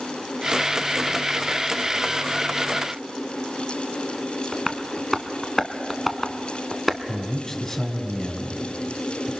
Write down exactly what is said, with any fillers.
Reach the side of the animal.